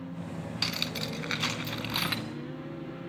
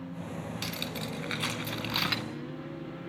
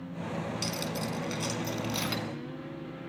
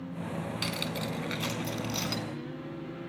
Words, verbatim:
(no speech)